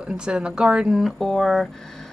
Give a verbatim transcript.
and sit in the garden, or